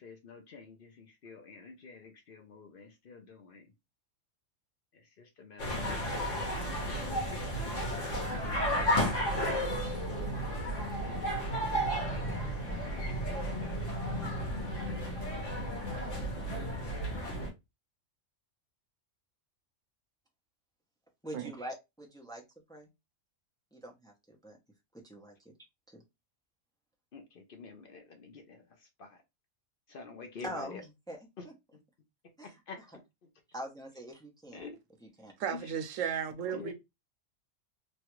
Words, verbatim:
There's no changes. He's still energetic, still moving, still doing. It's systematic. Would you like Would you like to pray? You don't have to, but if, would you like it to? Okay, give me a minute. Let me get in a spot. Trying to wake everybody up. Oh, okay. I was gonna say if you can, if you can. Prophetess Sharon, where we